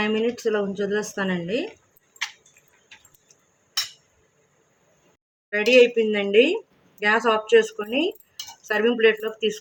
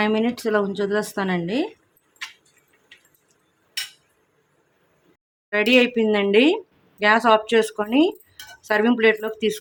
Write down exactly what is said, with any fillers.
Five minutes ఇలా ఉంచి వదిలేస్తానండి. Ready అయిపోయిందండి. గ్యాస్ ఆఫ్ చేసుకొని సర్వింగ్ ప్లేట్లోకి తీసుకు